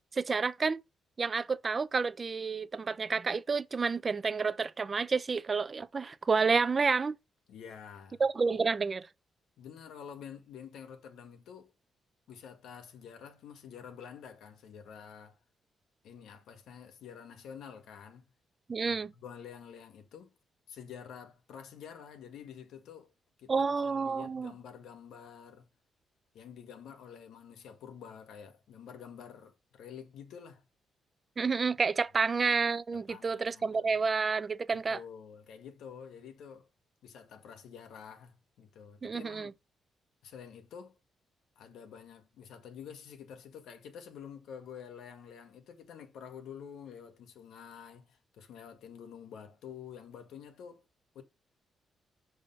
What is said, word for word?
Sejarah kan yang aku tahu kalau di tempatnya Kakak itu cuman Benteng Rotterdam aja sih, kalau apa Gua Leang-Leang Iya, itu aku belum pernah dengar. benar kalau ben- Benteng Rotterdam itu wisata sejarah cuma sejarah Belanda kan, sejarah ini apa istilahnya sejarah nasional kan. Hmm. Gua Leang-Leang itu sejarah prasejarah. Jadi di situ tuh kita bisa lihat Oh, gambar-gambar yang digambar oleh manusia purba kayak gambar-gambar relik gitulah. kayak cap tangan gitu, Tentang terus gambar hewan gitu kan Kak? betul kayak gitu. Jadi itu wisata prasejarah gitu. Tapi emang selain itu ada banyak wisata juga sih sekitar situ kayak kita sebelum ke Goa Leang-Leang itu kita naik perahu dulu lewatin sungai terus ngelewatin gunung batu yang batunya tuh